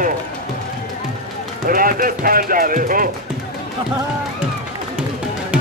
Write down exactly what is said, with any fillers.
राजस्थान जा रहे हो।